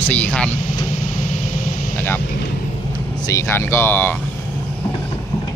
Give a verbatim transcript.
สี่คันนะครับสี่คันก็